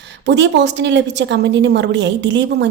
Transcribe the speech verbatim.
പുതിയ പോസ്റ്റിന് ലഭിച്ച കമന്റിന് മറുപടിയായി ദിലീപ്